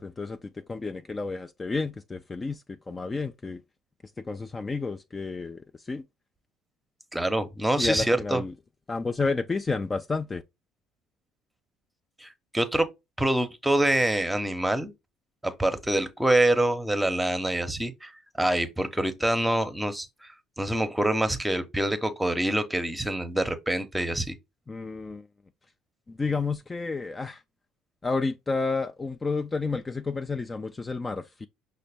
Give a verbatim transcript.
Entonces a ti te conviene que la oveja esté bien, que esté feliz, que coma bien, que, que esté con sus amigos, que sí. Claro, no, Y sí a es la cierto. final ambos se benefician bastante. ¿Qué otro producto de animal, aparte del cuero, de la lana y así, hay? Porque ahorita no, no, s- no se me ocurre más que el piel de cocodrilo que dicen de repente y así. Mm, digamos que ah, ahorita un producto animal que se comercializa mucho es el marfil.